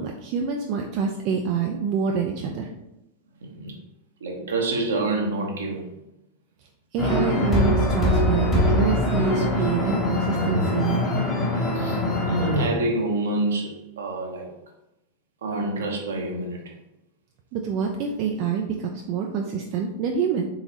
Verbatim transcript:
Like humans might trust A I more than each other. Like trust is earned, not given. A I earns trust by accuracy, speed, and consistency. I think humans uh, like earn trust by humanity. But what if A I becomes more consistent than human?